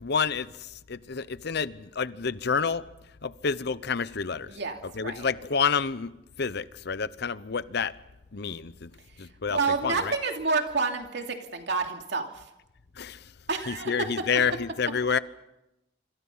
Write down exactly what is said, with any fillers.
one, it's it's it's in a, a the Journal of Physical Chemistry Letters. Yes. Okay, right. Which is like quantum physics, right? That's kind of what that means. It's just without well, saying quantum, nothing right? is more quantum physics than God himself. He's here. He's there. He's everywhere.